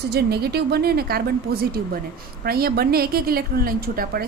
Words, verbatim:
oxygen negative બને અને carbon positive બને, પણ અહીંયા બંને એક એક ઇલેક્ટ્રોન લઈને છૂટા પડે